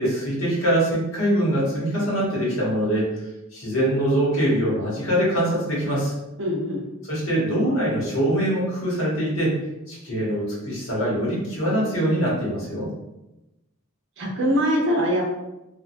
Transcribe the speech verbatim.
で、水滴から石灰分が積み重なってできたもので、自然の造形美を間近で観察できます。うんうん。そして道内の照明も工夫されていて、地形の美しさがより際立つようになっていますよ。百枚皿や